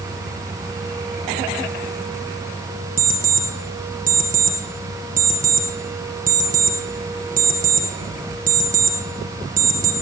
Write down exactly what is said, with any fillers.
(no speech)